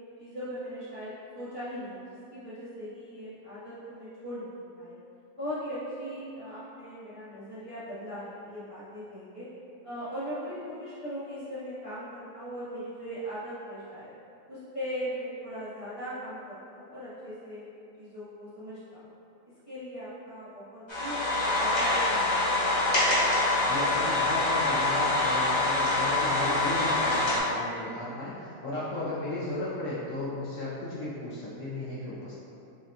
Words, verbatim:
चीज़ों पे मैंने शायद सोचा ही नहीं, जिसकी वजह से ही ये आदत को मैं छोड़ नहीं पाई। बहुत ही अच्छी अ, आपने मेरा नज़रिया बदला है ये बातें कह के, अ, और मैं पूरी कोशिश करूँगी इस पे मैं काम कर पाऊँ और मेरी जो ये आदत है शायद, उस पे मैं थोड़ा ज़्यादा काम कर पाऊँ और अच्छे से चीज़ों को समझ पाऊँ। इसके लिए आपका बहुत-बहुत धन्यवाद। मैं काफ़ी खुश हूँ मुझे आपकी आपकी समस्या बड़ी दिलचस्प लगी मुझे आपने बताया और आपको अगर मेरी ज़रूरत पड़े तो मुझसे आप कुछ भी पूछ सकते हैं, मैं यहीं पे उपस्थित हूँ।